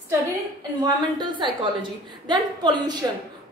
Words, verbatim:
studied in environmental psychology. Then pollution.